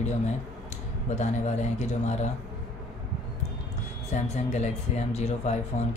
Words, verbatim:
video में बताने वाले हैं कि जो हमारा Samsung Galaxy M zero five phone